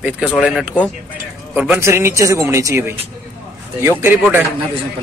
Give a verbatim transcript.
पेचकस वाले नट को, और बंसरी नीचे से घूमनी चाहिए भाई। योग की रिपोर्ट है।